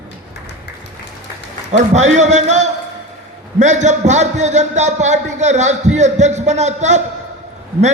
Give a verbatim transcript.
और भाइयों बहनों, मैं जब भारतीय जनता पार्टी का राष्ट्रीय अध्यक्ष बना तब